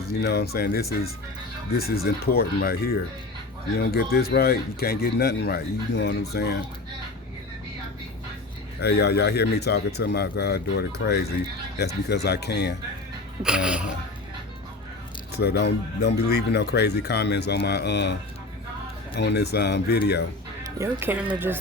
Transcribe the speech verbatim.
You know what I'm saying? This is this is important right here. You don't get this right, you can't get nothing right. You know what I'm saying? Hey, y'all, y'all hear me talking to my goddaughter crazy. That's because I can. Uh-huh. So don't don't be leaving no crazy comments on my uh, on this um, video. Your camera just